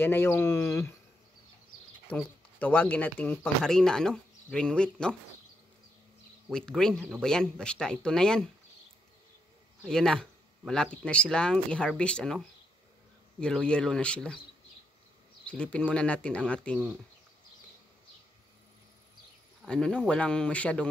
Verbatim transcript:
Yan na yung itong tawagin nating pangharina, ano? Green wheat, no? Wheat green. Ano ba yan? Basta ito na yan. Ayan na. Malapit na silang i-harvest, ano? Yellow-yellow na sila. Silipin muna natin ang ating ano no, walang masyadong